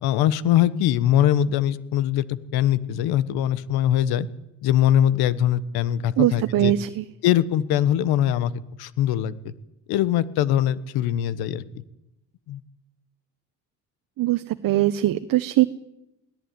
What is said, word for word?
আ অনেক সময় হয় কি? মনের মধ্যে আমি কোন যদি একটা প্যান্ট নিতে যাই, হয়তোবা অনেক সময় হয়ে যায় যে মনের মধ্যে এক ধরনের প্যান্ট গাঁথা বুঝতে থাকে যে, পেরেছি। এরকম প্যান্ট হলে মনে হয় আমাকে খুব সুন্দর লাগবে। এরকম একটা ধরনের থিওরি নিয়ে যাই আরকি। বুঝতে পেরেছি। তো সেই